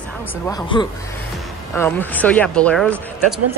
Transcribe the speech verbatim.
Thousand, wow. Um, so yeah, Boleros, that's one thing.